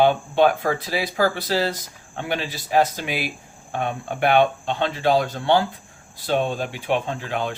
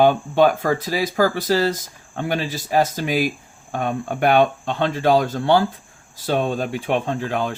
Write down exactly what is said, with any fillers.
Uh, but for today's purposes, I'm going to just estimate um, about one hundred dollars a month, so that'd be twelve hundred dollars